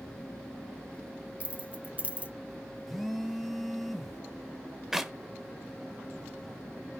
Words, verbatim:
(no speech)